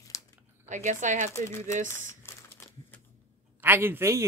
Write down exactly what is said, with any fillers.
I guess I have to do this. I can see you.